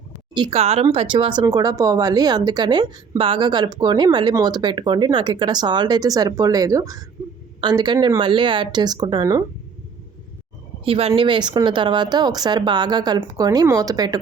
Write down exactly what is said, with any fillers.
ఈ కారం పచ్చివాసన కూడా పోవాలి, అందుకనే బాగా కలుపుకొని మళ్ళీ మూత పెట్టుకోండి. నాకు ఇక్కడ సాల్ట్ అయితే సరిపోలేదు, అందుకని నేను మళ్ళీ యాడ్ చేసుకున్నాను. ఇవన్నీ వేసుకున్న తర్వాత ఒకసారి బాగా కలుపుకొని మూత పెట్టు